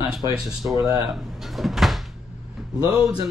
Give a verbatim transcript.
Nice place to store that. Loads and